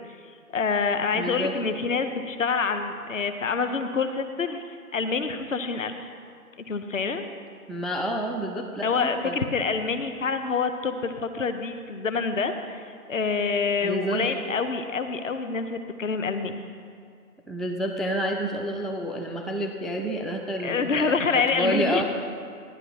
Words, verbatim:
آه انا عايزه اقول لك ان في ناس بتشتغل عن آه في امازون كول سنتر الماني ب خمسة وعشرين ألف. انت متخيله؟ ما اه بالظبط. هو فكره الالماني فعلا هو التوب الفتره دي في الزمن ده. قليل آه قوي قوي قوي الناس اللي بتتكلم الماني. بالظبط. يعني انا عايزه ان شاء الله لو لما اخلف يعني انا داخل يعني اه